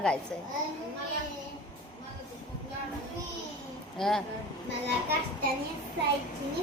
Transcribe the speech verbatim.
सांगायचंय मला काष्टाने